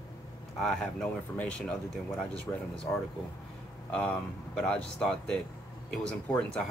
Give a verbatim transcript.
I have no information other than what I just read in this article. Um, but I just thought that it was important to